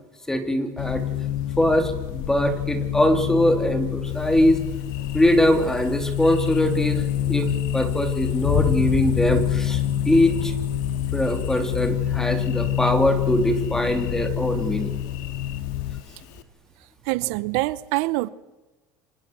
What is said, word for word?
setting at first, but it also emphasizes freedom and responsibilities if purpose is not giving them. Each per- person has the power to define their own meaning. And sometimes I notice